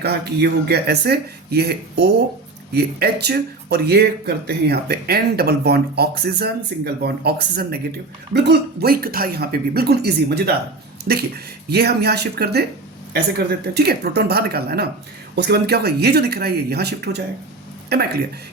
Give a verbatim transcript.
कहा कि ये हो गया ऐसे, ये है O, ये H और ये करते हैं यहाँ पे N, double bond oxygen, single bond oxygen negative. बिल्कुल वही था यहाँ पे भी, बिल्कुल इजी, मजेदार। देखिए ये हम यहाँ शिफ्ट कर दें, ऐसे कर देते हैं, ठीक है, प्रोटॉन बाहर निकालना है ना। उसके बाद क्या होगा, ये जो दिख रहा है ये यहाँ शिफ्ट हो जाएगा। M I clear?